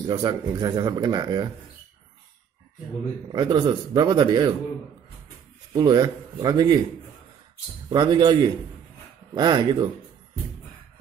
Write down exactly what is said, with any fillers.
Gak usah, gak usah sampai kena ya. Ayo terus, terus. Berapa tadi? Ayo. sepuluh ya. Kurang tinggi. Kurang tinggi lagi. Nah, gitu.